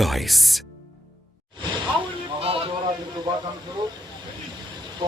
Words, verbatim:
choice.